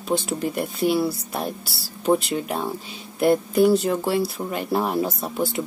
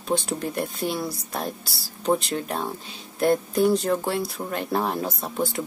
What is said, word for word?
supposed to be the things that put you down. The things you're going through right now are not supposed to